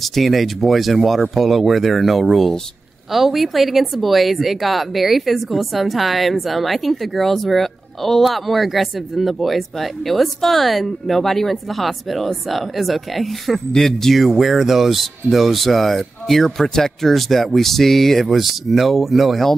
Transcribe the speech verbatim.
teenage boys in water polo where there are no rules? Oh, we played against the boys. It got very physical sometimes. Um, I think the girls were a lot more aggressive than the boys, but it was fun. Nobody went to the hospital, so it was okay. Did you wear those those uh, ear protectors that we see? It was no no helmet?